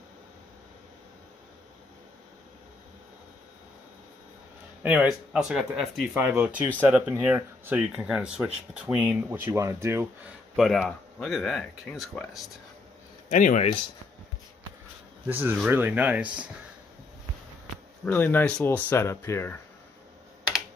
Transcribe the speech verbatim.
Anyways, I also got the F D five oh two set up in here, so you can kind of switch between what you want to do. But uh, look at that, King's Quest. Anyways, this is really nice. Really nice little setup here.